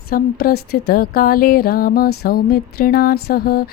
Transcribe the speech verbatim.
सम्प्रस्थितकाले राम सौमित्रिणा सह